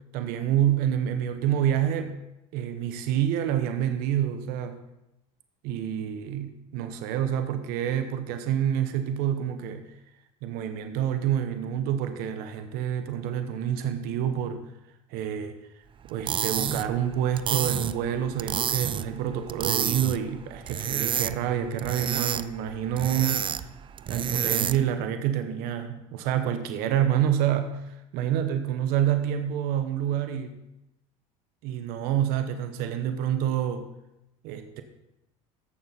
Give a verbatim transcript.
También hu- en, en mi último viaje, eh, mi silla la habían vendido, o sea, y no sé, o sea, ¿por qué, por qué hacen ese tipo de como que de movimientos a último minuto? Porque la gente de pronto les da un incentivo por eh, pues, de buscar un puesto en un vuelo sabiendo que no es el protocolo debido y este, qué, qué rabia, qué rabia, hermano. Me imagino la impotencia y la rabia que tenía, o sea, cualquiera, hermano, o sea, imagínate que uno salga a tiempo a un lugar y, y no, o sea, te cancelen de pronto. Este,